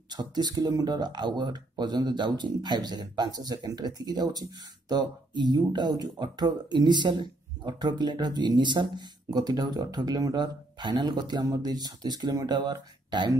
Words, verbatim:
छत्तीस kilometre our पर्यंत जाऊँगी इन फाइव सेकेंड पांच सेकेंड एतिकी जाऊँगी तो यूटा हूँ अठर इनिशियल अठर किलोमीटर हूँ इनिशियल गतिटा हूँ अठर किलोमीटर फाइनाल गति आम छत्तीस किलोमीटर आवर टाइम